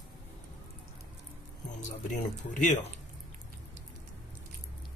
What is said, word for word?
Vamos abrindo por aí, ó.